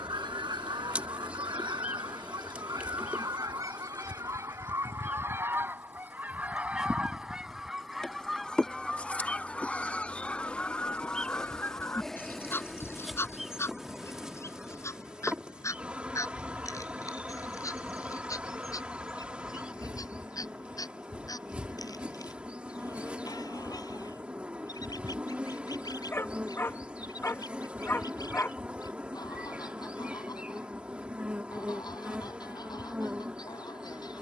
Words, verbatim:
(no speech)